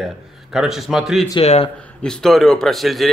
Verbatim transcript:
Короче, смотрите историю про сельдерей.